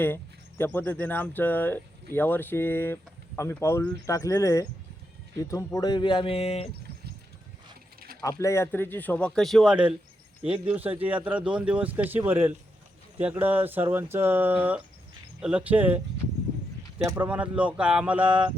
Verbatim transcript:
त्या पद्धतीने आमचं यावर्षी आम्ही पाऊल टाकलेलं आहे। इथून पुढे बी आम्ही आपल्या यात्रेची शोभा कशी वाढेल, एक दिवसाची यात्रा दोन दिवस कशी भरेल त्याकडं सर्वांचं लक्ष आहे। त्या प्रमाणात लोक आम्हाला